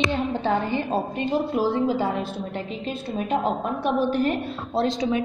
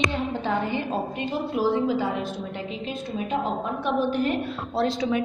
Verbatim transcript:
ये हम बता रहे हैं ओपनिंग और क्लोजिंग बता रहे हैं स्टोमेटा की कि स्टोमेटा ओपन कब होते हैं और स्टोमेटा